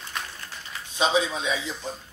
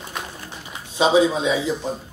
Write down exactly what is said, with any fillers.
Sabarimala Ayyappan